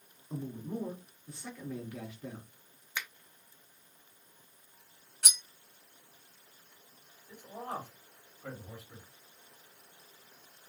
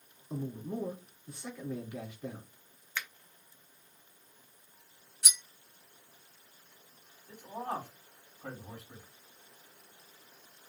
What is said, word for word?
A moment more, the second man dashed down. It's off, cried the horse breaker.